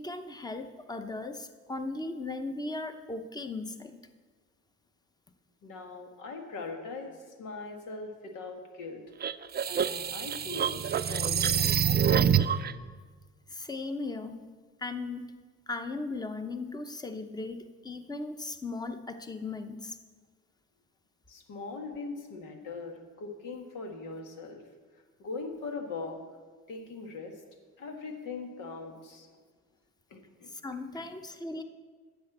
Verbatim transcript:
Can help others only when we are okay inside. Now I prioritize myself without guilt, and I feel strong and happy. Same here. And I am learning to celebrate even small achievements. Small wins matter cooking for yourself, going for a walk, taking rest, everything counts. Sometimes healing